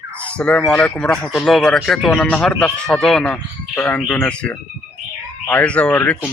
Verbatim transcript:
السلام عليكم ورحمة الله وبركاته. أنا النهاردة في حضانة في أندونيسيا، عايز أوريكم